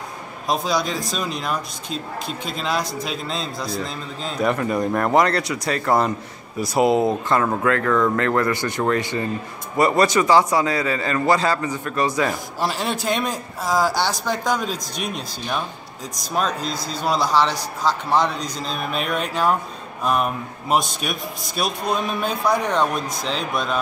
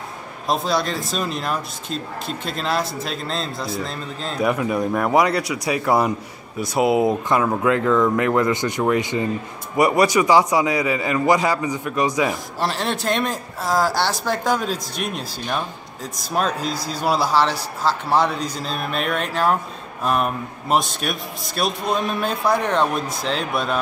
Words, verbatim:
hopefully I'll get it soon, you know. Just keep keep kicking ass and taking names. That's yeah, the name of the game. Definitely, man. I want to get your take on this whole Conor McGregor Mayweather situation. What, what's your thoughts on it, and, and what happens if it goes down? On the entertainment uh, aspect of it, it's genius, you know. It's smart. He's he's one of the hottest hot commodities in M M A right now. Um, most skilled, skillful M M A fighter, I wouldn't say, but. Uh,